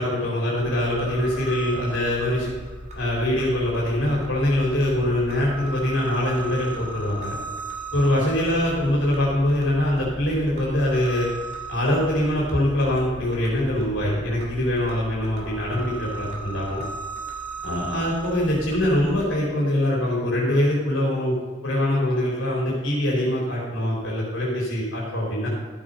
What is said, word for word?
உதாரணத்துக்கு அதில் பார்த்தீங்கன்னா சீரியல் அந்த ஒரு வீடியோக்களில் பார்த்தீங்கன்னா குழந்தைகள் வந்து ஒரு நேரத்துக்கு பார்த்தீங்கன்னா நாலஞ்சு பிள்ளைகள் போட்டு வருவாங்க. ஒரு வசதியில்லாத குடும்பத்தில் பார்க்கும்போது என்னென்னா அந்த பிள்ளைங்களுக்கு வந்து அது அளவுக்கு அதிகமான பொருட்களை வாங்கக்கூடிய ஒரு எண்ணங்கள் உருவாய் எனக்கு இது வேணும் அதை வேணும் அப்படின்னு அடம்பிக்கிற பழக்கம் உண்டாகும். அது போக இந்த சின்ன ரொம்ப கை குழந்தைகள்லாம் இருப்பாங்க, ஒரு ரெண்டு வயதுக்குள்ள குறைவான குழந்தைகளுக்குலாம் வந்து டிவி அதிகமாக காட்டணும், இப்போ தொலைபேசி காட்டுறோம் அப்படின்னா